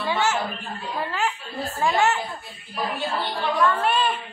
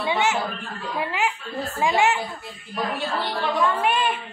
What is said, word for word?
Nenek, nenek, nenek, mami.